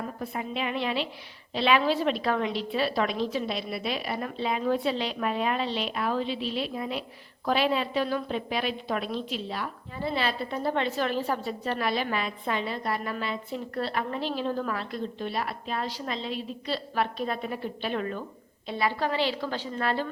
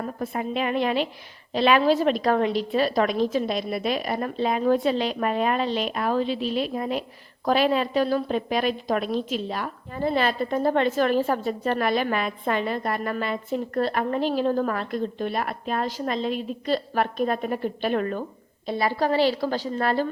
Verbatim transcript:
ഇപ്പോൾ സൺഡേ ആണ് ഞാൻ ലാംഗ്വേജ് പഠിക്കാൻ വേണ്ടിയിട്ട് തുടങ്ങിയിട്ടുണ്ടായിരുന്നത്. കാരണം ലാംഗ്വേജ് അല്ലേ, മലയാളമല്ലേ, ആ ഒരു ഇതിൽ ഞാൻ കുറേ നേരത്തെ ഒന്നും പ്രിപ്പയർ ചെയ്ത് തുടങ്ങിയിട്ടില്ല. ഞാൻ നേരത്തെ തന്നെ പഠിച്ചു തുടങ്ങിയ സബ്ജക്റ്റ് പറഞ്ഞാൽ മാത്സ് ആണ്. കാരണം മാത്സ് എനിക്ക് അങ്ങനെ ഇങ്ങനെയൊന്നും മാർക്ക് കിട്ടില്ല, അത്യാവശ്യം നല്ല രീതിക്ക് വർക്ക് ചെയ്താൽ തന്നെ കിട്ടലുള്ളൂ. എല്ലാവർക്കും അങ്ങനെ ആയിരിക്കും, പക്ഷെ എന്നാലും